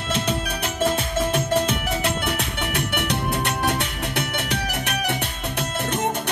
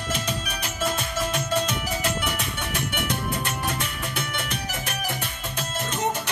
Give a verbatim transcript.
(no speech)